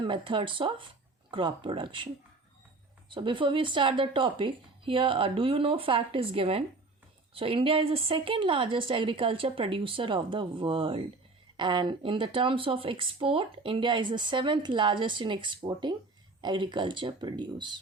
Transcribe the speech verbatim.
Methods of crop production. So before we start the topic, here a do you know fact is given. So India is the second largest agriculture producer of the world, and in the terms of export, India is the seventh largest in exporting agriculture produce.